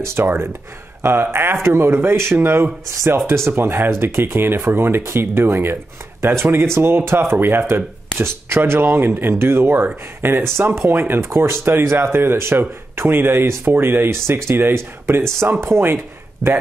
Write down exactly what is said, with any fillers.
started. Uh, after motivation, though, self-discipline has to kick in if we're going to keep doing it. That's when it gets a little tougher. We have to just trudge along and, and do the work. And at some point, and of course studies out there that show twenty days, forty days, sixty days, but at some point